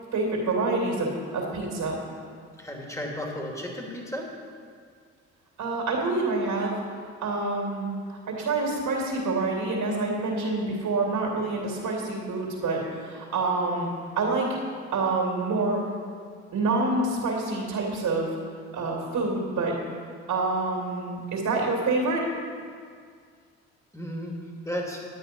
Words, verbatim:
favorite varieties of, of pizza. Have you tried buffalo chicken pizza? Uh, I believe I have. Um, I tried a spicy variety, and as I mentioned before, I'm not really into spicy foods, but um, I like um, more non-spicy types of uh, food, but um, is that your favorite? Mm, that's